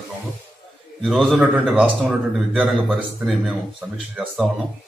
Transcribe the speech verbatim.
ఈ రోజు ఉన్నటువంటి రాష్ట్రంలో ఉన్నటువంటి విద్యారంగ పరిస్థితిని మేము సమీక్ష చేస్తా ఉన్నాం.